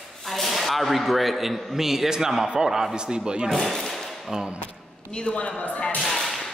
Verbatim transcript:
I regret, and me, it's not my fault, obviously, but you know. Um, Neither one of us had that.